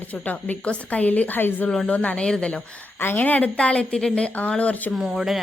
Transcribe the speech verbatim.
കേട്ടോ, ബിക്കോസ് കയ്യിൽ ഹൈസ് ഉള്ളതുകൊണ്ട് നനയരുതല്ലോ. അങ്ങനെ അടുത്ത ആൾ എത്തിയിട്ടുണ്ട്. ആൾ കുറച്ച് മോഡേൺ